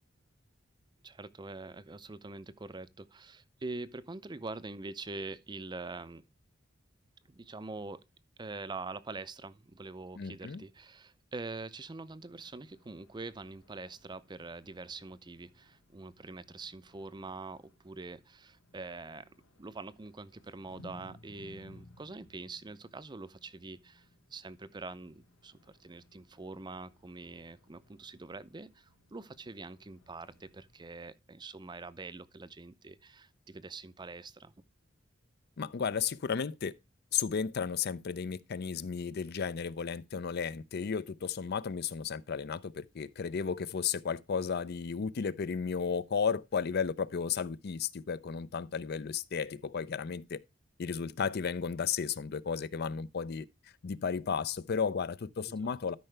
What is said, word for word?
Certo, è è assolutamente corretto. E per quanto riguarda invece il mhmm, diciamo, ehm, la la palestra, volevo Mh-mh. chiederti, ehm, ci sono tante persone che comunque vanno in palestra per diversi motivi. Uno per rimettersi in forma, oppure, ehm, lo fanno comunque anche per moda. Ehm, cosa ne pensi? Nel tuo caso lo facevi sempre per an su per tenerti in forma come come appunto si dovrebbe, o lo facevi anche in parte perché, eh, insomma era bello che la gente ti vedesse in palestra? Ma guarda, sicuramente subentrano sempre dei meccanismi del genere, volente o nolente. Io tutto sommato mi sono sempre allenato perché credevo che fosse qualcosa di utile per il mio corpo a livello proprio salutistico, ecco, non tanto a livello estetico. Poi chiaramente i risultati vengon da sé, son due cose che vanno un po' di di pari passo. Però guarda, tutto sommato la Esatto.